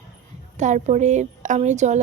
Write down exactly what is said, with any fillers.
তারপরে আমি জল